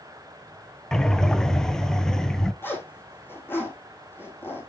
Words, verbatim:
(no speech)